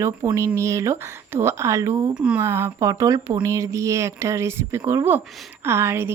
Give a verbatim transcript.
পনির নিয়ে এলো। তো আলু পটল পনির দিয়ে একটা রেসিপি করব। আর এদিকে